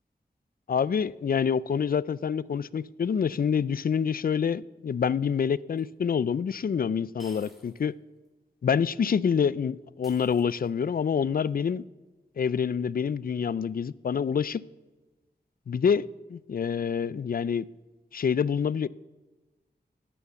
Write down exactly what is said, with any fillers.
Abi yani o konuyu zaten seninle konuşmak istiyordum da şimdi düşününce şöyle ben bir melekten üstün olduğumu düşünmüyorum insan olarak. Çünkü ben hiçbir şekilde in- onlara ulaşamıyorum ama onlar benim evrenimde, benim dünyamda gezip bana ulaşıp bir de e, yani şeyde bulunabiliyor.